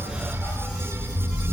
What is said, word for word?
(no speech)